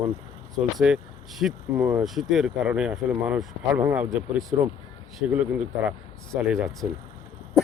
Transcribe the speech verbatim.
চলছে শীত শীতের কারণে আসলে মানুষ হাড় ভাঙা যে পরিশ্রম সেগুলো কিন্তু তারা চালিয়ে যাচ্ছেন।